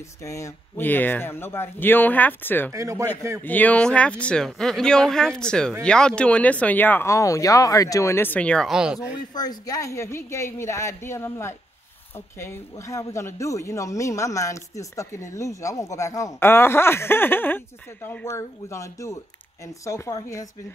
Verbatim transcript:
Scam. We yeah. Scam nobody here. You don't have to. Ain't nobody came you don't have to. Mm, you don't have to. Y'all doing this on your own. Y'all are doing this on your own. When we first got here, he gave me the idea, and I'm like, okay, well, how are we gonna do it? You know, me, my mind is still stuck in illusion. I won't go back home. Uh huh. He just said, "Don't worry, we're gonna do it." And so far, he has been